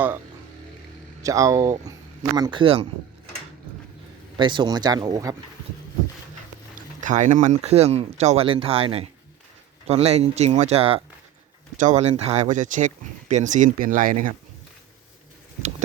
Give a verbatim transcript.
จะเอาน้ำมันเครื่องไปส่งอาจารย์โอครับถ่ายน้ำมันเครื่องเจ้าวาเลนไทน์หน่อยตอนแรกจริงๆว่าจะเจ้าวาเลนไทน์ว่าจะเช็คเปลี่ยนซีนเปลี่ยนไลน์นะครับ